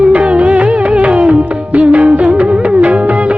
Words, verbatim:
(no speech)